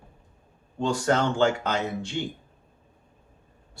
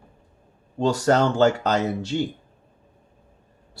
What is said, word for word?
will sound like ing.